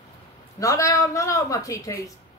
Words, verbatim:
Not out, not out my T Ts.